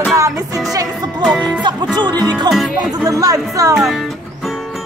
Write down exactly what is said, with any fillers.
Missing chains of blow, this opportunity comes once in a lifetime.